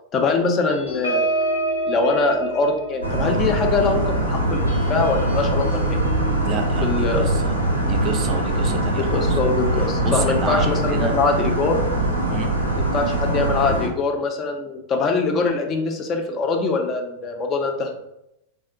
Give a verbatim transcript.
طب هل مثلا لو انا الارض يعني، طب هل دي حاجه لها علاقه بحق الدفاع ولا مالهاش علاقه بايه؟ لا في لا دي ال- قصة دي قصة ودي قصة دي تانية خالص. قصه ودي قصه، بص صح؟ ما احنا ينفعش مثلا نعمل عندنا عقد ايجار، مم. ما ينفعش حد يعمل عقد ايجار مثلا. طب هل الايجار القديم لسه ساري في الاراضي ولا الموضوع ده انتهى؟